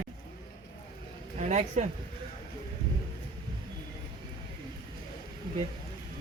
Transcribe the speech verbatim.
and action. Okay.